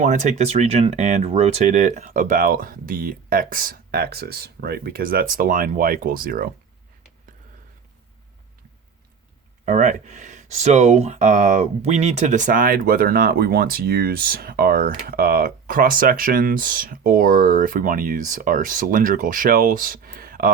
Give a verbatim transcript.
want to take this region and rotate it about the x-axis, right? Because that's the line y equals zero. All right, so uh, we need to decide whether or not we want to use our uh, cross sections or if we want to use our cylindrical shells.